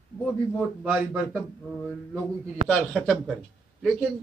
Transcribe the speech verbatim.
वो भी बहुत भारी भरकम लोगों की रिसाल ख़त्म करे, लेकिन